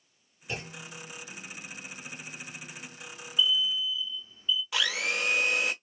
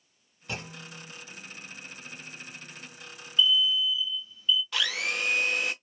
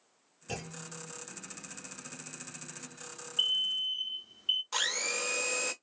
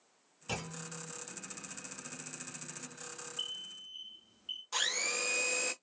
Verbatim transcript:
(no speech)